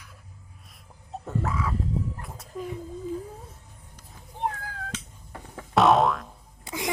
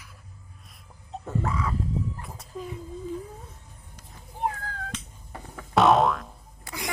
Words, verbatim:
Back.